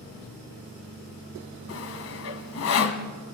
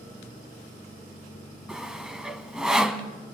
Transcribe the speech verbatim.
(no speech)